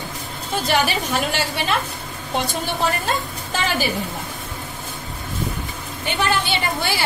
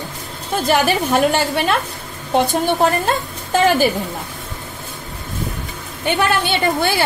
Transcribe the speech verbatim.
তো যাদের ভালো লাগবে না, পছন্দ করেন না, তারা দেবেন না। এবার আমি এটা হয়ে গেছে